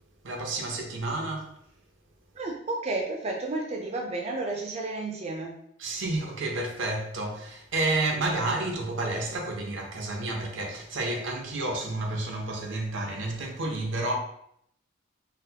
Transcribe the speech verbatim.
La prossima settimana? Ah, ok, perfetto, martedì va bene, allora ci si allena insieme. Sì, ok, perfetto. E magari dopo palestra puoi venire a casa mia perché, sai, anch'io sono una persona un po' sedentaria nel tempo libero.